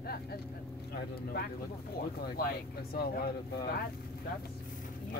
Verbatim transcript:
I don't know. Back they look, before, look like, like I saw a that, lot of. Uh, that, that's